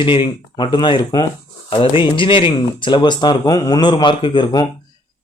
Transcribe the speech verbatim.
Engineering மட்டும்தான் இருக்கும். அதாவது இன்ஜினியரிங் சிலபஸ் தான் இருக்கும். முந்நூறு மார்க்குக்கு இருக்கும்.